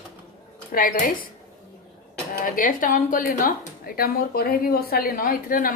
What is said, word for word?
fried rice gas on कली न, यहाँ मोर कढ़ई भी बसाली न, इथरे